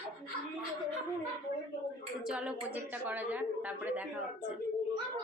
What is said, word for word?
চলো প্রজেক্টটা করা যাক, তারপরে দেখা হচ্ছে।